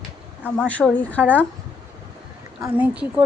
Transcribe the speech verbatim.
আমার শরীর খারাপ, আমি কি করে